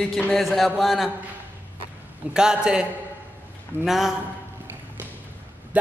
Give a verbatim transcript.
Hiki meza ya Bwana, mkate na